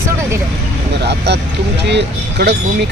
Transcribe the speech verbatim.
सोडून दिलं. बरं, आता तुमची कडक भूमिका